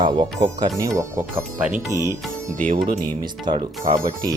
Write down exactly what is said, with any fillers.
ఒక్కొక్కరిని ఒక్కొక్క పనికి దేవుడు నియమిస్తాడు. కాబట్టి